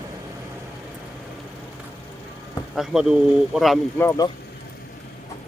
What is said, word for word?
อ่ะมาดูรำอีกรอบเนาะ